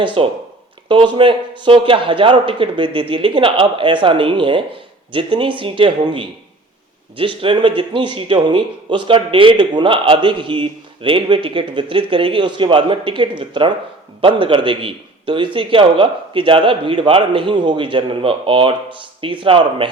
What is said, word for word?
सौ, तो उसमें सौ क्या हजारों टिकट बेच देती है। लेकिन अब ऐसा नहीं है, जितनी सीटें होंगी, जिस ट्रेन में जितनी सीटें होंगी उसका डेढ़ गुना अधिक ही रेलवे टिकट वितरित करेगी, उसके बाद में टिकट वितरण बंद कर देगी। तो इससे क्या होगा कि ज़्यादा भीड़ भाड़ नहीं होगी जनरल में। और तीसरा और